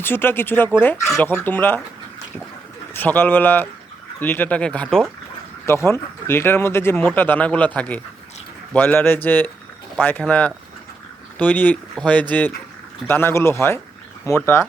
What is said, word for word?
কিছুটা কিছুটা করে যখন তোমরা সকালবেলা লিটারটাকে ঘাটো তখন লিটারের মধ্যে যে মোটা দানাগুলো থাকে, ব্রয়লারের যে পায়খানা তৈরি হয়ে যে দানাগুলো হয় মোটা,